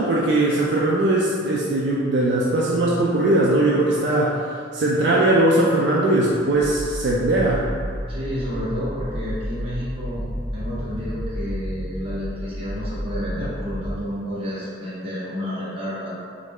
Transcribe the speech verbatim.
Porque San Fernando es este, yo- de las plazas más concurridas, ¿no? Yo creo que está Centralia, luego San Fernando y después Cendeja. Sí, sobre todo porque aquí en México tengo entendido que la electricidad no se puede vender, por lo tanto no podrías vender una recarga.